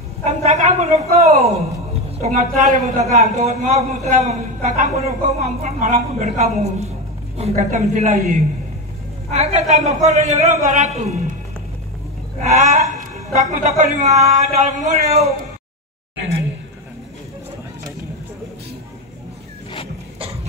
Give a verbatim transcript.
Ang takamunok ko, tungat-sari mo tagaan, tuwat mo ako mo takamunok ko, malang ko berkamu, ang katam sila yun. Ang katam ko rin yung barato. Kaya, takot ako ni mga dalam mo niyo.